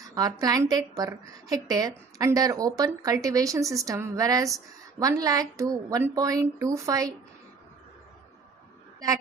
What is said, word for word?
are planted per hectare under open cultivation system, whereas one lakh to one point two five